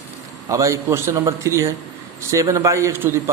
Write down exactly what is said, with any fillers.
अब आई question number three है, seven by x to the